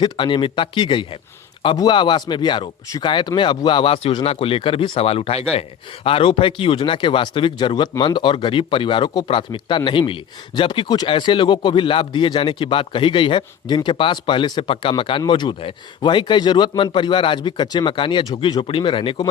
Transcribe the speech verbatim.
कथित अनियमितता की गई है। अबुआ आवास में भी आरोप। शिकायत में अबुआ आवास योजना को लेकर भी सवाल उठाए गए हैं। आरोप है कि योजना के वास्तविक जरूरतमंद और गरीब परिवारों को प्राथमिकता नहीं मिली, जबकि कुछ ऐसे लोगों को भी लाभ दिए जाने की बात कही गई है जिनके पास पहले से पक्का मकान मौजूद है। वहीं कई जरूरतमंद परिवार आज भी कच्चे मकान या झुग्गी झोपड़ी में रहने को